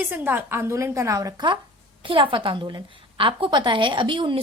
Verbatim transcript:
इस आंदोलन का नाम रखा खिलाफत आंदोलन। आपको पता है अभी उन्नीस